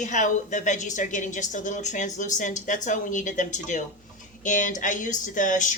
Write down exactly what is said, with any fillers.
How the veggies are getting just a little translucent. That's all we needed them to do. And I used the